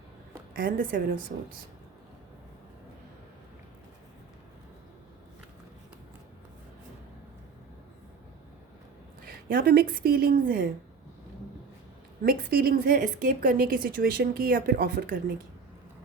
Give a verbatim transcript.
and the Seven of Swords. यहाँ पे mix feelings हैं, मिक्स फीलिंग्स हैं एस्केप करने की सिचुएशन की या फिर ऑफर करने की।